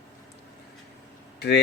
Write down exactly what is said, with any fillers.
tray